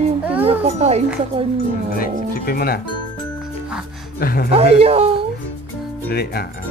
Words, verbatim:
Yung pinakakain sa kanya. Dali, sipsipin mo na. Ayaw. Dali, ah, ah.